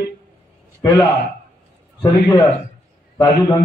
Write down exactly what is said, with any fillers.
પેલા સ્વર્ગીય રાજીવ ગાંધી